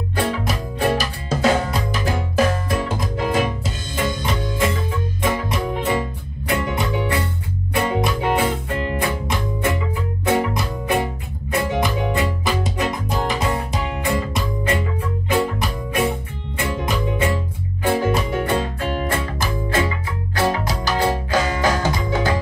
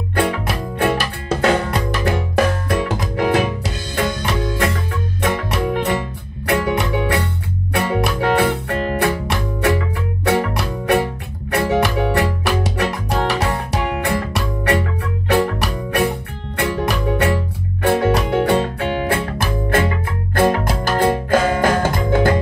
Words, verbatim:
(no speech)